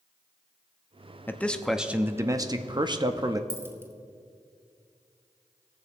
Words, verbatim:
At this question, the domestic pursed up her lips.